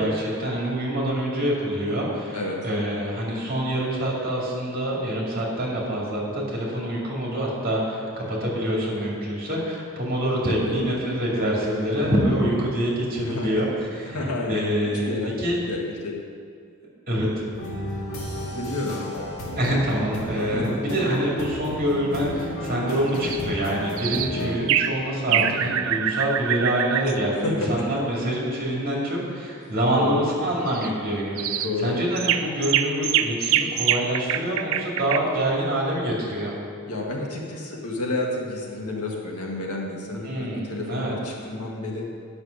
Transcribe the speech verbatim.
Gerçekten, hani, uyumadan önce yapılıyor. Evet. Eee, hani, son yarım saatte aslında yarım saatten de fazla hatta telefon uyku modu hatta kapatabiliyorsun mümkünse. Pomodoro tekniği, nefes egzersizleri ve uyku diye geçebiliyor. Eee, Çok peki mantıklı gerçekten. Evet. Dinliyorum. Tamam. Eee, bir de, hani, bu son görülme sendromu çıktı. Yani dilin çevrilmiş olması artık, hani, duygusal bir veri hâline de geldi. Evet. İnsanlar mesajın içeriğinden çok zamanlamasına anlam yüklüyor gibi. Çok Sence de, hani, bu görünürlük iletişimi kolaylaştırıyor mu yoksa daha gergin hâle mi getiriyor? Ya, ben açıkçası özel hayatın gizliliğine biraz önem veren bir insanım. Çünkü Hımm, telefonu ilk evet. çıktığından beri